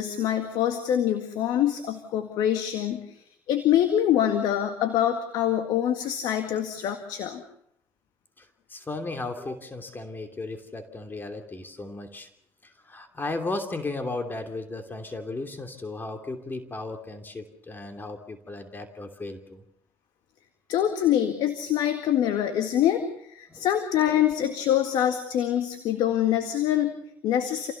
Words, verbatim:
might foster new forms of cooperation, it made me wonder about our own societal structure. It's funny how fictions can make you reflect on reality so much. I was thinking about that with the French Revolutions too, how quickly power can shift and how people adapt or fail to. Totally, it's like a mirror, isn't it? Sometimes it shows us things we don't necessarily, necess-